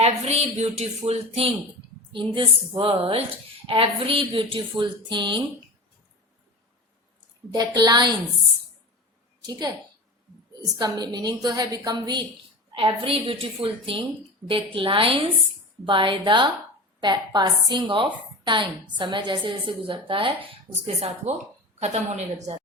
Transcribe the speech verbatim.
every beautiful thing. In this world, every beautiful thing declines. ठीक है, इसका meaning तो है become weak. Every beautiful thing declines by the passing of time. समय जैसे जैसे गुजरता है उसके साथ वो खत्म होने लग जाता है.